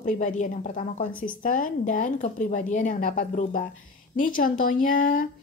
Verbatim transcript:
kepribadian yang pertama konsisten dan kepribadian yang dapat berubah. Ini contohnya